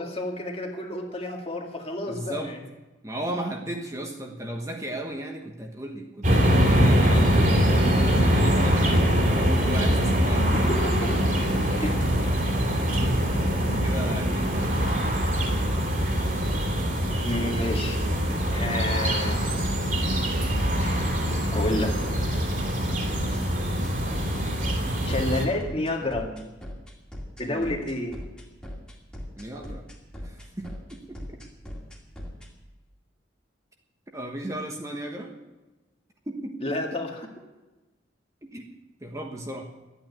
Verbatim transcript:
بس هو كده كده كل قطه ليها فار فخلاص بقى. بالظبط، ما هو ما حددش يا اسطى. انت لو ذكي قوي يعني كنت هتقول لي كنت ماشي. اقول لك شلالات نياجرا في دولة ايه؟ نياجرا. اه مفيش دولة اسمها نياجرا؟ لا طبعا. تهرب بسرعة.